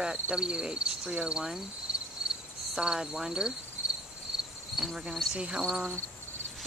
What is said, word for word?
at W H three oh one Sidewinder, and we're going to see how long